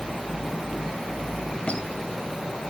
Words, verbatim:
(no speech)